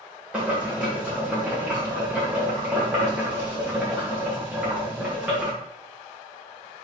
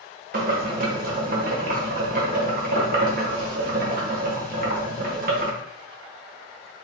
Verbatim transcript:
(no speech)